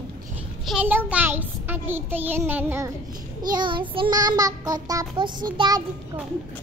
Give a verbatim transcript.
Hello guys, at dito yun ano, yung si mama ko tapos si daddy ko.